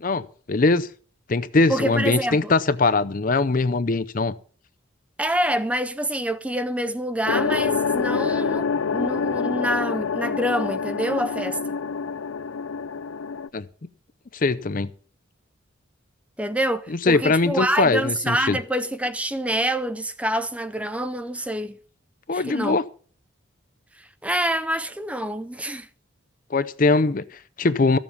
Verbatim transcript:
Não, beleza. Tem que ter, Porque, o por ambiente tem que exemplo, estar separado, não é o mesmo ambiente, não. é, mas tipo assim, eu queria no mesmo lugar, mas não no- no- na, na grama, entendeu? A festa. É, não sei também. Entendeu? Não sei, Porque, pra mim tipo, tanto ai, faz nesse dançar, sentido. depois ficar de chinelo, descalço na grama, não sei. Pô, Acho que de não. boa. É, eu acho que não. Pode ter, ambi- tipo, uma